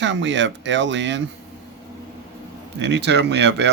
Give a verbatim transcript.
Anytime we have L N, anytime we have L